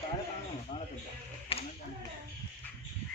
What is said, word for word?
താഴെ കാണണോ? നാളെ